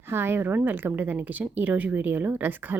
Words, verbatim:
Hi everyone, welcome to Dhani kitchen. ఈరోజు వీడియోలో రసకాల